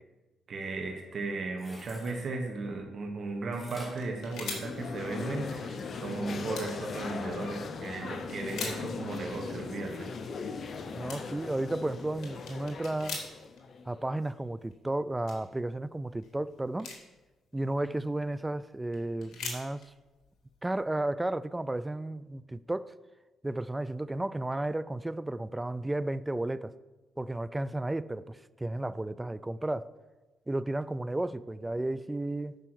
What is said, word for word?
que este, muchas veces l- un, un gran parte de esas boletas que se venden son por estos revendedores que quieren eso como negocio, fíjate. No, sí, ahorita por ejemplo uno entra a páginas como TikTok, a aplicaciones como TikTok, perdón, y uno ve que suben esas, eh, unas, cada, a cada ratito me aparecen TikToks de personas diciendo que no, que no van a ir al concierto, pero compraron diez veinte boletas, porque no alcanzan a ir, pero pues tienen las boletas ahí compradas, y lo tiran como negocio, y pues ya ahí sí